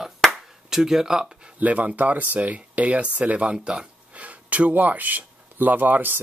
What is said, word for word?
To get up, levantarse, ella se levanta. To wash, lavarse,